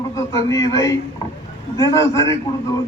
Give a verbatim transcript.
கொடுத்த தண்ணீரை தினசரி கொடுத்து